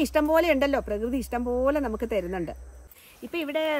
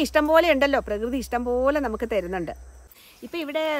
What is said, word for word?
ഇഷ്ടം പോലെ ഉണ്ടല്ലോ, പ്രകൃതി ഇഷ്ടം പോലെ നമുക്ക് തരുന്നുണ്ട്. ഇപ്പം ഇവിടെ